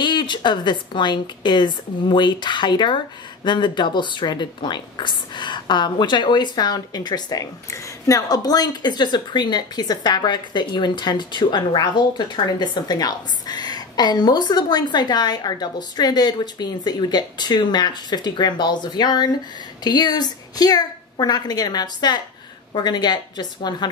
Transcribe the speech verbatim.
edge of this blank is way tighter than the double-stranded blanks, um, which I always found interesting. Now, a blank is just a pre-knit piece of fabric that you intend to unravel to turn into something else. And most of the blanks I dye are double-stranded, which means that you would get two matched fifty gram balls of yarn to use. Here, we're not gonna get a matched set. We're gonna get just one hundred